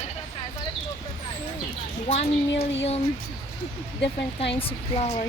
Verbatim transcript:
One million different kinds of flowers.